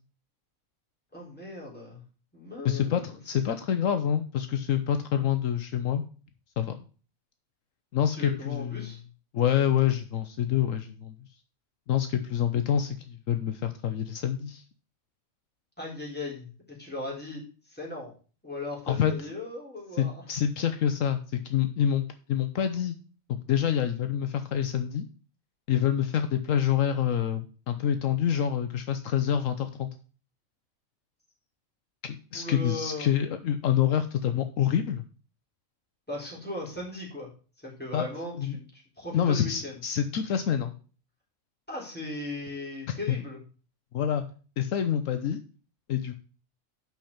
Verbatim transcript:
Oh merde. Mais c'est pas, tr- c'est pas très grave, hein, parce que c'est pas très loin de chez moi. Ça va. Non, ce Tu qui est vas comment en plus... bus? Ouais, ouais, j'y vais en C deux, ouais, j'y vais en bus. Non, ce qui est plus embêtant, c'est qu'ils veulent me faire travailler le samedi. Aïe aïe aïe. Et tu leur as dit, c'est non. Ou alors En t'as juste fait, dit, oh, au c'est revoir. c'est pire que ça. C'est qu'ils m- ils m'ont ils m'ont pas dit. Donc déjà, il y a- ils veulent me faire travailler le samedi. Et ils veulent me faire des plages horaires euh, un peu étendues, genre euh, que je fasse treize heures, vingt heures trente. Que- Ce qui est, ce qui Oula. est un horaire totalement horrible. Bah surtout un samedi quoi. C'est-à-dire que Bah, vraiment, n- tu, tu ne profites non, pas parce du que c'est week-end. c'est toute la semaine, hein. Ah, c'est terrible. Voilà. Et ça, ils me l'ont pas dit. Et du